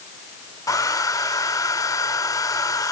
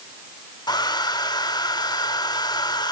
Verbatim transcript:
(no speech)